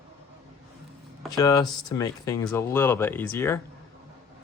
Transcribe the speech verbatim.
just to make things a little bit easier.